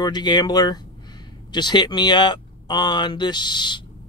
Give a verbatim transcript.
Georgia Gambler, just hit me up on this